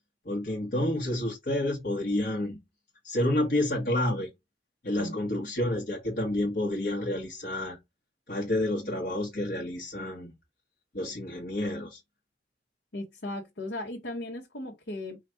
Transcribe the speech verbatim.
porque entonces ustedes podrían ser una pieza clave en las construcciones, ya que también podrían realizar parte de los trabajos que realizan los ingenieros. Exacto, o sea, y también es como que